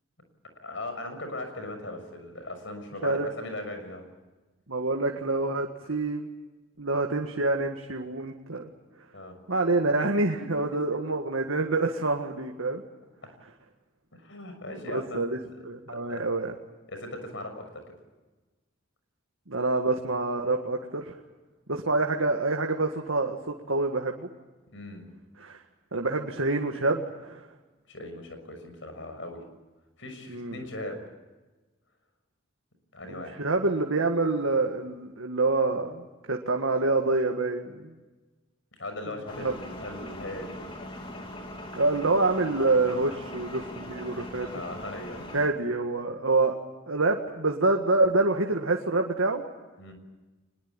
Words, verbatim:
اه انا ممكن اكون عارف كلماتها بس ال... اصلا مش مش ببقى عارف عارف. اسامي الاغاني اه. ما بقولك لو هتسيب، لو هتمشي يعني امشي وانت، اه. ما علينا يعني. هو ده هم اغنيتين اللي أنا اسمعهم دي، فاهم. ماشي يا عم بس بس. ماليش في الحماية أوي يعني. يا ست بتسمع راب اكتر كده. انا بسمع راب اكتر، بسمع اي حاجه، اي حاجه فيها صوتها صوت قوي بحبه. امم. انا بحب شاهين وشاب. شاهين وشاب كويسين بصراحه قوي. فيش في اتنين مم. شهاب. يعني واحد. شهاب اللي بيعمل اللي هو كانت عامل عليه قضيه باين. هذا اللي هو اسمه شهاب، الهادي. اللي هو عامل وش وجسم فيه ورفاتي. اه ايوه. هادي. هو هو راب، بس ده ده ده الوحيد اللي بحسه الراب بتاعه مم.